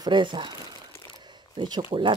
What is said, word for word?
fresa de chocolate.